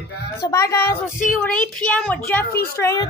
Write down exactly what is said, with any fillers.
So bye guys, we'll see you at eight P M with Jeff Feaster.